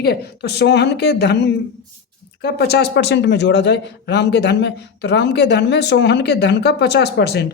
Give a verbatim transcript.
ठीक है। तो सोहन के धन का पचास परसेंट में जोड़ा जाए राम के धन में, तो राम के धन में सोहन के धन का पचास परसेंट